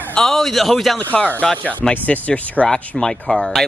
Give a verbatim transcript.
Oh, the hose down the car. Gotcha. My sister scratched my car. I